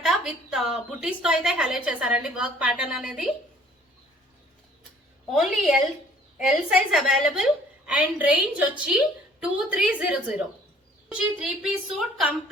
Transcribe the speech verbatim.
With బుటీస్ తో అయితే highlight చేశారండి వర్క్ ప్యాటర్న్ అనేది. Only L L size available and range వచ్చి two three zero zero three piece suit complete